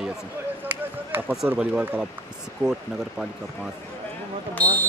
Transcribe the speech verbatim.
अपसर volleyball club सिकोट नगर पालिका पाँच।